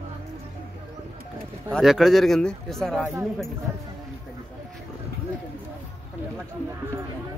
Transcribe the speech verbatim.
ఎక్కడ జరిగింది?